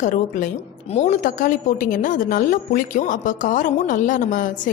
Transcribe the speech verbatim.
கருவேப்பிலையும் மூணு தக்காளி போட்டிங்கன்னா அது நல்லா புளிக்கும். அப்போ காரமும் நல்லா நம்ம சே